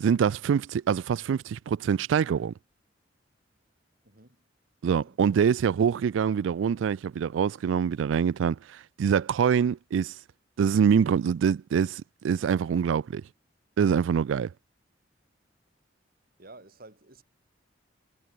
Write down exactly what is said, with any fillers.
sind das fünfzig, also fast fünfzig Prozent Steigerung. So, und der ist ja hochgegangen, wieder runter, ich habe wieder rausgenommen, wieder reingetan. Dieser Coin ist, das ist ein Meme, der, der, ist, der ist einfach unglaublich. Das ist einfach nur geil. Ja, ist halt, ist